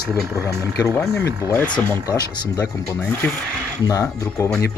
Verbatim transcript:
Цифровим програмним керуванням відбувається монтаж ес ем ді компонентів на друковані плати.